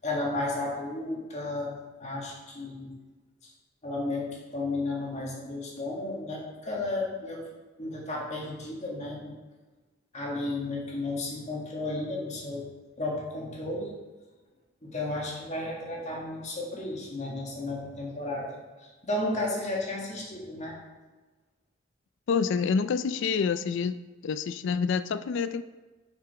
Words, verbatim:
ela é mais adulta, acho que ela meio que dominando mais meus dons, né? Porque ela é meio que ainda está perdida, né? Ali meio que não se encontrou ainda no seu próprio controle. Então eu acho que vai retratar muito sobre isso, né? Nessa nova temporada. Então, no caso, você já tinha assistido, né? Pô, eu nunca assisti, eu assisti, eu assisti na verdade só a primeira temporada.